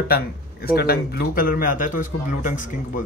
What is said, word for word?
टंग, इसका टंग blue colour में आता है तो इसको ब्लू टंग स्किंक बोलते हैं।